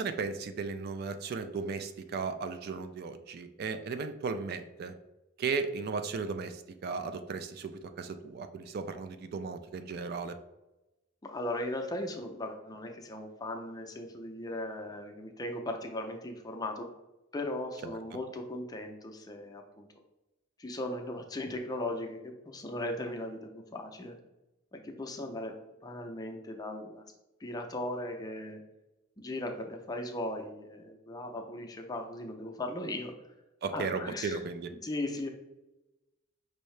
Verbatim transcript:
Cosa ne pensi dell'innovazione domestica al giorno di oggi? E ed eventualmente che innovazione domestica adotteresti subito a casa tua? Quindi stiamo parlando di domotica in generale. Ma allora in realtà io sono vabbè, non è che sia un fan nel senso di dire che mi tengo particolarmente informato, però sono Certo. molto contento se appunto ci sono innovazioni tecnologiche che possono rendermi la vita più facile, ma che possono andare banalmente dall'aspiratore che gira per gli affari suoi e lava, pulisce, fa, così non devo farlo io, Okay, a robottino quindi. sì, sì.